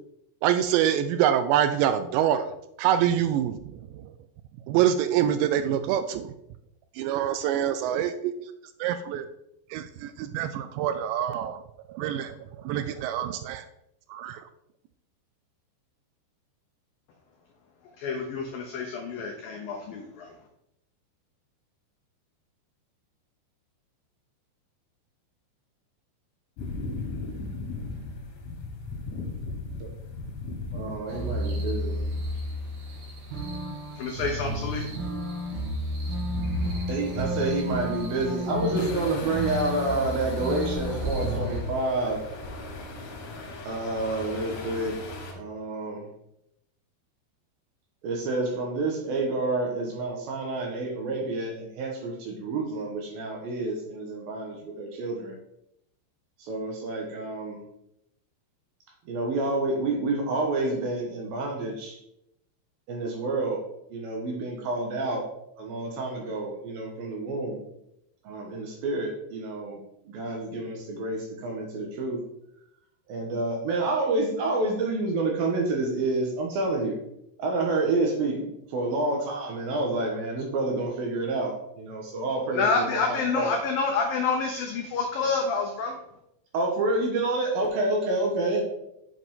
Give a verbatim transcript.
like you said, if you got a wife, you got a daughter, how do you, what is the image that they look up to? You know what I'm saying? So it, it, it's definitely, it, it's definitely important to uh, really, really get that understanding. Caleb, you was going to say something, you had came off mute, bro. Oh, they might do. Going to say something, Salih? He, I said he might be busy. I was just going to bring out uh, that Galatians four twenty-five uh, real quick. It says, from this Agar is Mount Sinai in Arabia, and henceforth to Jerusalem, which now is, and is in bondage with their children. So it's like, um, you know, we always, we, we've always been in bondage in this world. You know, we've been called out a long time ago, you know, from the womb, um, in the spirit. You know, God has given us the grace to come into the truth. And, uh, man, I always, I always knew you was going to come into this, Is. I'm telling you. I done heard Ed speak for a long time, and I was like, man, this brother gonna figure it out, you know. So all praise. Nah, I've been, I've been, on, I've been on, I've been on this since before Clubhouse, bro. Oh, for real? You been on it? Okay, okay, okay.